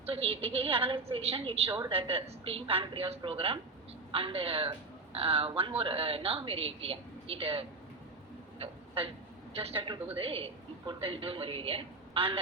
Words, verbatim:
So he, he analyzation, it showed that uh, spleen pancreas program and uh, uh, one more uh, nerve meridian. It uh, suggested to do the put the nerve meridian and